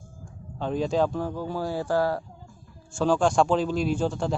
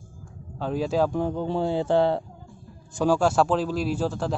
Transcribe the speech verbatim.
আৰু ইয়াতে আপোনালোকক মই এটা চনকা চাপৰি বুলি ৰিজৰ্ট এটা